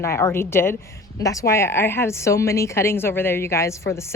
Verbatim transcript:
I already did. And that's why I have so many cuttings over there, you guys, for the